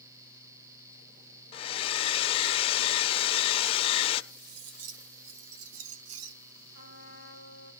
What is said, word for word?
(no speech)